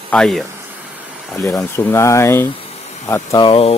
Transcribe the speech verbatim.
air, aliran sungai atau